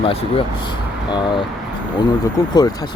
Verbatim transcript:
마시고요. 어, 오늘도 꿀콜 타시